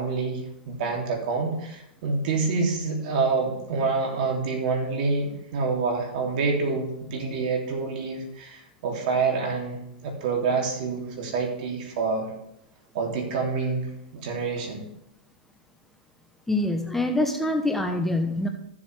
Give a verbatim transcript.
family bank account. This is uh, one, uh, the only uh, wa- uh, way to build a truly uh, fair and a progressive society for, for the coming generation. Yes, I understand the ideal. You know,